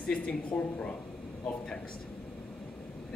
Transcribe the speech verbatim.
existing corpora of text.